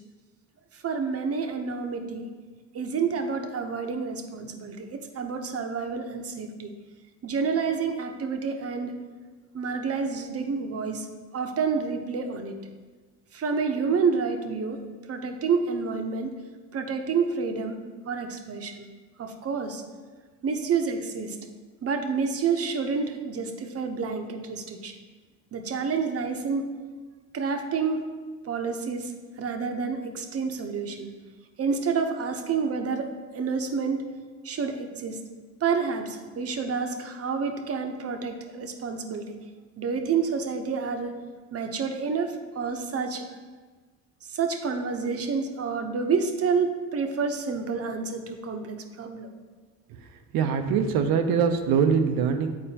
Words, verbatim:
For many, anonymity isn't about avoiding responsibility, it's about survival and safety. Generalizing activity and marginalizing voice often replay on it. From a human right view, protecting environment, protecting freedom or expression. Of course, misuse exists, but misuse shouldn't justify blanket restriction. The challenge lies in crafting policies rather than extreme solution. Instead of asking whether enforcement should exist, perhaps we should ask how it can protect responsibility. Do you think society are matured enough or such such conversations, or do we still prefer simple answer to complex problem? Yeah, I feel societies are slowly learning